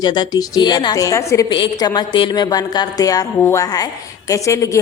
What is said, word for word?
ज़्यादा टेस्टी लगते हैं। नाश्ता सिर्फ एक चम्मच तेल में बनकर तैयार हुआ है। कैसे लगी